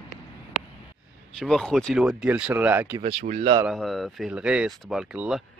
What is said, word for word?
شوف اخوتي الواد ديال شراعه كيفاش ولا، راه فيه الغيص تبارك الله.